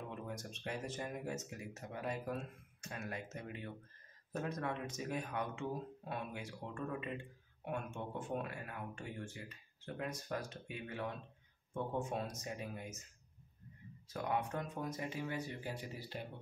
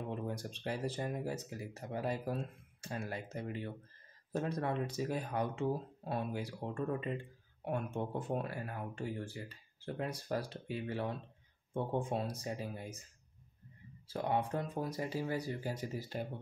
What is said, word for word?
Don't forget to subscribe the channel guys, click the bell icon and like the video. So friends, now let's see guys how to on guys auto rotate on Poco phone and how to use it. So friends, first we will on Poco phone setting guys. So after on phone setting guys, you can see this type of